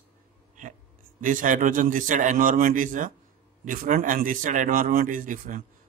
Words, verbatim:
this hydrogen this side environment is uh, different and this side environment is different.